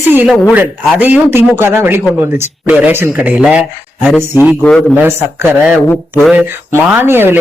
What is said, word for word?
அரிசியில ஊழல், அதையும் திமுக தான் வெளிக்கொண்டு வந்துச்சு. ரேஷன் கடையில அரிசி, கோதுமை, சர்க்கரை, உப்பு, மானிய விலை